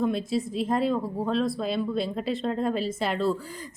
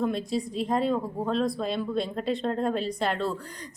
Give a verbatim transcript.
మెచ్చి శ్రీహరి ఒక గుహలో స్వయంభు వెంకటేశ్వరుడిగా వెలిశాడు.